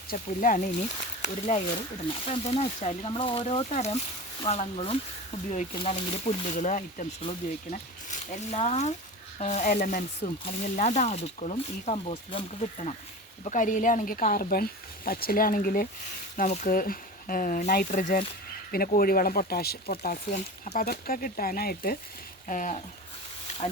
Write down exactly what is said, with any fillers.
പച്ചപ്പുല്ലാണ് ഇനി ഒരു ലെയർ ഇടുന്നത്. അപ്പോൾ എന്താണെന്ന് വെച്ചാൽ നമ്മൾ ഓരോ തരം വളങ്ങളും ഉപയോഗിക്കുന്ന അല്ലെങ്കിൽ പുല്ലുകൾ ഐറ്റംസുകൾ ഉപയോഗിക്കുന്ന എല്ലാ എലമെൻസും അല്ലെങ്കിൽ എല്ലാ ധാതുക്കളും ഈ കമ്പോസ്റ്റിൽ നമുക്ക് കിട്ടണം. ഇപ്പോൾ കരിയിലാണെങ്കിൽ കാർബൺ, പച്ചിലാണെങ്കിൽ നമുക്ക് നൈട്രജൻ, പിന്നെ കോഴിവളം, പൊട്ടാഷ് പൊട്ടാസ്യം. അപ്പോൾ അതൊക്കെ കിട്ടാനായിട്ട്